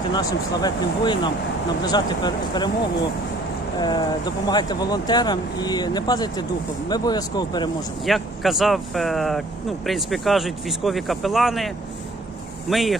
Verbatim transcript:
Нашим славетним воїнам наближати перемогу, допомагайте волонтерам і не падайте духом. Ми обов'язково переможемо. Як казав, ну, в принципі кажуть військові капелани, ми їх